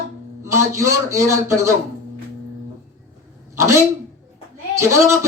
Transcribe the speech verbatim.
mayor era el perdón. Amén. Llegaron a